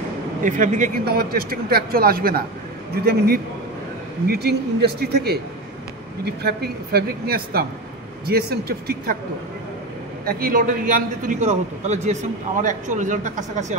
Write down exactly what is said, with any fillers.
এই ফ্যাব্রিকে কিন্তু আমাদের টেস্টে কিন্তু অ্যাকচুয়াল আসবে না। যদি আমি নিট নিটিং ইন্ডাস্ট্রি থেকে যদি ফ্যাব্রিক ফ্যাব্রিক নিয়ে আসতাম, জিএসএম চেপ ঠিক থাকতো, একই লটের ইয়ান দিয়ে তৈরি করা হতো, তাহলে জিএসএম আমার অ্যাকচুয়াল রেজাল্টটা কাছাকাছি